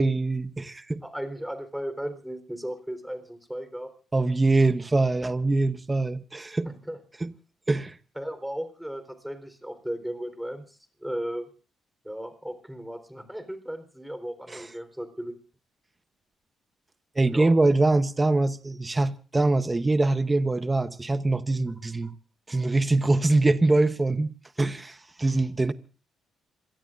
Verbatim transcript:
eigentlich alle Final Fantasies, die es auf P S eins und zwei gab. Auf jeden Fall, auf jeden Fall. Aber auch äh, tatsächlich auf der Game Boy Advance, äh, ja, auch Kingdom Hearts und Final Fantasy, aber auch andere Games natürlich. Ey, ja. Game Boy Advance, damals, ich hab damals, ey, jeder hatte Game Boy Advance. Ich hatte noch diesen, diesen, diesen richtig großen Game Boy von diesen, den